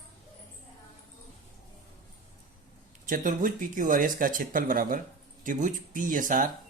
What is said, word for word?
चतुर्भुज P Q R S का क्षेत्रफल बराबर त्रिभुज पी एस आर